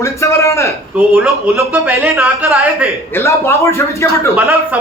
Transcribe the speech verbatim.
വിളിച്ചവരാണ്. वो लोग वो लोग तो पहले नहाकर आए थे. എല്ലാം പാപവും ക്ഷമിക്കപ്പെട്ടു.